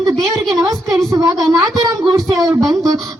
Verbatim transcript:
ದೇವರಿಗೆ ನಮಸ್ಕರಿಸುವಾಗ ನಾಥರಾಮ್ ಗೋಡ್ಸೆ ಅವರು ಬಂದು